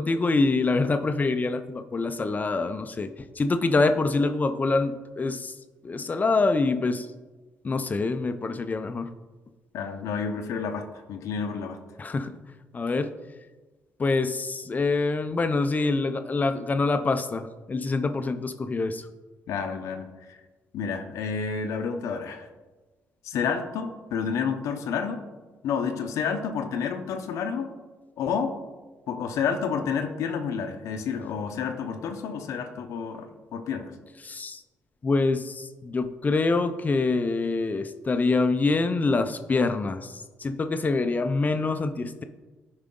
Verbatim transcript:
Digo, y la verdad preferiría la Coca-Cola salada, no sé. Siento que ya de por sí la Coca-Cola es, es salada y pues, no sé, me parecería mejor. Ah, no, yo prefiero la pasta, me inclino por la pasta. A ver, pues, eh, bueno, sí, la- la- ganó la pasta. El sesenta por ciento escogió eso. Claro, claro. Mira, eh, la pregunta ahora. ¿Ser alto pero tener un torso largo? No, de hecho, ser alto por tener un torso largo o, o ser alto por tener piernas muy largas. Es decir, o ser alto por torso o ser alto por, por piernas. Pues yo creo que estaría bien las piernas. Siento que se vería menos antiestético.